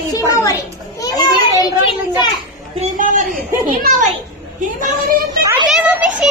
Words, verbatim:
హిమవరి ఇది రెండు రోజులు హిమవరి హిమవరి హిమవరి